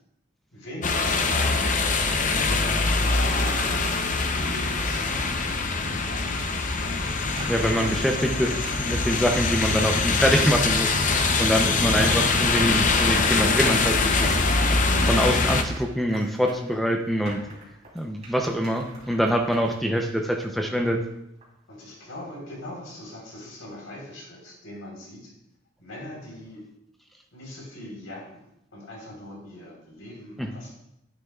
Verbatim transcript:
Vem. Ja, wenn man beschäftigt ist mit den Sachen, die man dann auch fertig machen muss. Und dann ist man einfach in dem, in dem Thema drin, anstatt sich von außen anzugucken und vorzubereiten und ähm, was auch immer. Und dann hat man auch die Hälfte der Zeit schon verschwendet. Und ich glaube, genau was du sagst, das ist so ein Reifeschritt, den man sieht. Männer, die nicht so viel jammern und einfach nur ihr Leben mhm. lassen.